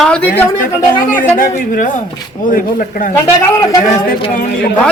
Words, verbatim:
ਨਾਲ ਦੀ ਕਿਉਂ ਨਹੀਂ ਕੰਡੇ ਕਾ ਰੱਖਣੇ ਕੋਈ ਫਿਰ ਉਹ ਦੇਖੋ ਲੱਕੜਾਂ ਕੰਡੇ ਕਾ ਰੱਖਣੇ